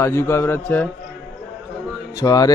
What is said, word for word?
काजू का वृक्ष है, छुहारे